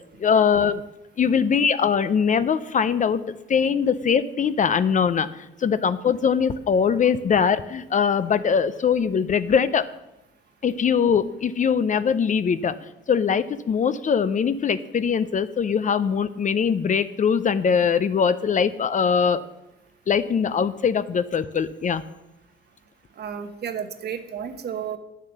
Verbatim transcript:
uh, you will be uh, never find out staying the safety the unknown. So the comfort zone is always there, uh, but uh, so you will regret if you if you never leave it. So life is most uh, meaningful experiences, so you have mo- many breakthroughs and uh, rewards life, uh, life in the outside of the circle. Yeah. Uh, yeah, that's great point. So